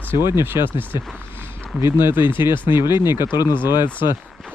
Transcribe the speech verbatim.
Сегодня, в частности, видно это интересное явление, которое называется